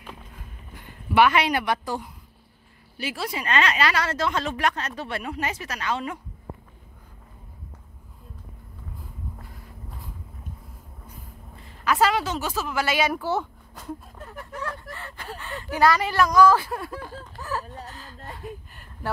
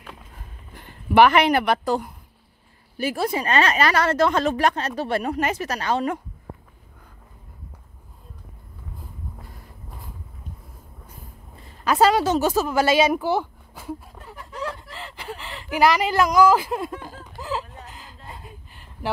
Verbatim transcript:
Bahay na bato. Ligo sin ana ana ana dong halublak na adto ba no? Nice bitanaw no. Asa mo dong gusto babalayan ko? Tinanay lang oh.